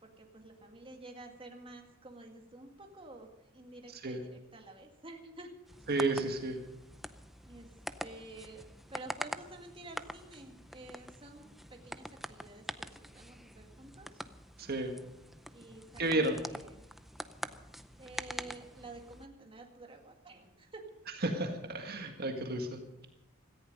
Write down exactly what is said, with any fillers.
porque pues la familia llega a ser más, como dices tú, un poco indirecta sí. y directa a la vez. Sí, sí, sí. Este, pero pues justamente ir al cine, eh, son pequeñas actividades que disfrutamos hacer juntos. Sí. Y ¿qué vieron? Eh, la de cómo entrenar a tu dragón. Ay, qué risa.